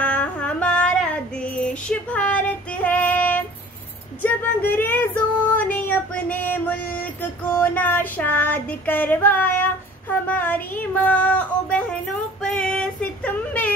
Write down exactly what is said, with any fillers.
हमारा देश भारत है। जब अंग्रेजों ने अपने मुल्क को नाशाद करवाया, हमारी माँ और बहनों पर सितम